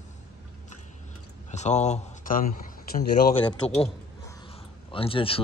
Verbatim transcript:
그래서 일단 좀 내려가게 냅두고 완전히 주